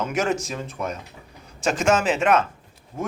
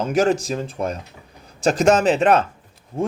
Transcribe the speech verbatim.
연결을 지으면 좋아요. 자, 그 다음에 얘들아